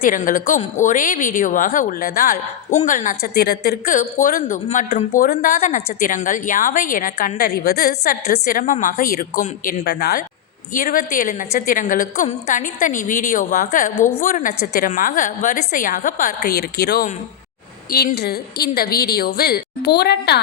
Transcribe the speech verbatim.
நட்சத்திரங்களுக்கும் ஒரே வீடியோவாக உள்ளதால் உங்கள் நட்சத்திரத்திற்கு பொருந்தும் மற்றும் பொருந்தாத நட்சத்திரங்கள் யாவை என கண்டறிவது சற்று சிரமமாக இருக்கும் என்பதால் இருபத்தி ஏழு நட்சத்திரங்களுக்கும் தனித்தனி வீடியோவாக ஒவ்வொரு நட்சத்திரமாக வரிசையாக பார்க்க இருக்கிறோம். இன்று இந்த வீடியோவில் பூரட்டாதி